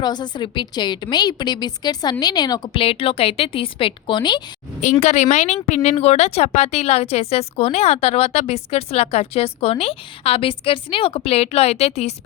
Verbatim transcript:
Process repeat చేయటమే. ఇప్పుడు ఈ బిస్కెట్స్ అన్నీ నేను ఒక ప్లేట్లోకి అయితే తీసి పెట్టుకొని ఇంకా రిమైనింగ్ పిండిని కూడా చపాతీ లాగా చేసేసుకొని ఆ తర్వాత బిస్కెట్స్ లా కట్ చేసుకొని ఆ బిస్కెట్స్ని ఒక ప్లేట్లో అయితే తీసి